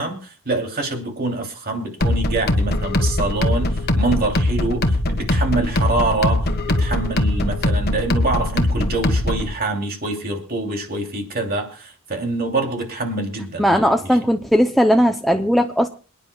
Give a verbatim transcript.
لا الخشب بكون أفخم، بتكوني قاعدة مثلا بالصالون منظر حلو، بتحمل حرارة، بتحمل مثلا، لأنه بعرف عندكم الجو شوي حامي، شوي في رطوبة، شوي في كذا، فإنه برضو بتحمل جدا ما انا هاي اصلا الإشي. كنت لسه اللي انا هسأله لك اصلا